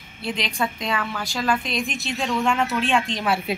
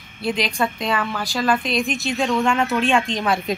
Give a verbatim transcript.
ये देख सकते हैं आप, माशाल्लाह से ऐसी चीज़ें रोज़ाना थोड़ी आती है मार्केट